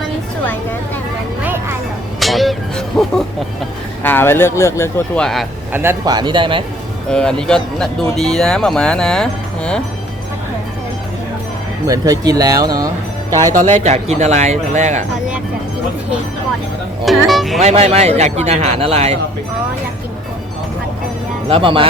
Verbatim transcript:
มันสวยนะแต่มันไม่อร่อยอ่าไปเลือกเลือกเลือกทั่วๆอ่ะอันด้านขวานี่ได้ไหมเอออันนี้ก็ดูดีนะหม่าม้านะฮะเหมือนเคยกินแล้วเนาะกายตอนแรกอยากกินอะไรตอนแรกอ่ะตอนแรกอยากกินเค้กก่อนอ๋อไม่ไม่ไม่อยากกินอาหารอะไรอ๋ออยากกินก่อนผัดเกลือแล้วหม่าม้า